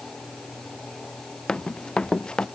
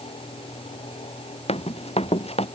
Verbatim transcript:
(no speech)